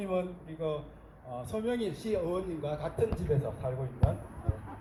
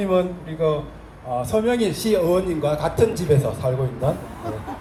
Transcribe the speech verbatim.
님은 우리 그 어, 서명일 시의원님과 같은 집에서 살고 있는